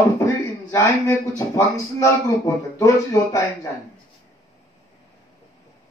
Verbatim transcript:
और फिर एंजाइम में कुछ फंक्शनल ग्रुप होते हैं। दो चीज होता है एंजाइम में,